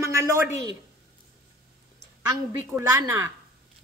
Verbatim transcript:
Mga lodi, ang Bicolana